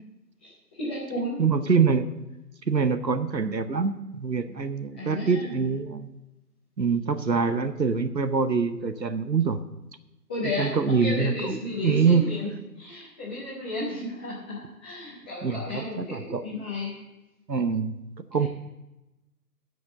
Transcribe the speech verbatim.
Phim anh muốn. Nhưng mà phim này phim này nó có những cảnh đẹp lắm, Việt anh Brad Pitt À, anh ừ, tóc dài lãng tử, anh khoe body cởi trần, úi rồi. ôi thế Anh à? cậu Ông nhìn kia thế để là để cậu để ừ, đi xem liền. Để đi xem liền. Cảm ơn nhìn cậu nhé, phát chắc là để cậu phim hay. ừ, cậu không